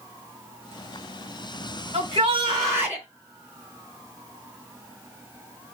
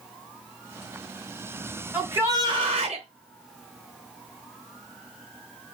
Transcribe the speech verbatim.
Oh God!